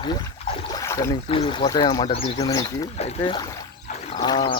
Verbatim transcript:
ఇక్కడ నుంచి పోతాయి అన్నమాట బ్రిడ్జ్ నుంచి. అయితే